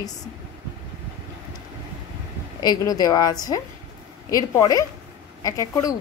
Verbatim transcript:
এগুলো দেওয়া আছে। এরপরে এক এক করে